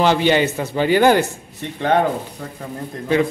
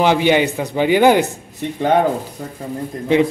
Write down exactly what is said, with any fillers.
no había estas variedades. Sí, claro, exactamente. ¿no? Pero